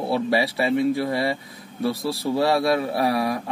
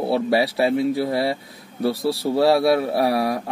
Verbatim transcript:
और best timing जो है दोस्तों, सुबह अगर